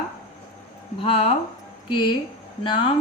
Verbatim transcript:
भाव के नाम